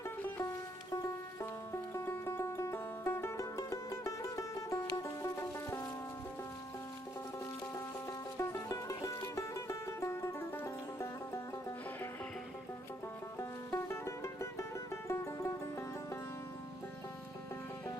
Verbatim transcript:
(no speech)